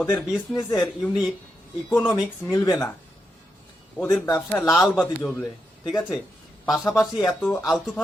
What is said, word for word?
ওদের বিজনেসের unique economics মিলবে না, ওদের ব্যবসায় লাল বাতি জ্বলবে, ঠিক আছে। পাশাপাশি এত আলতু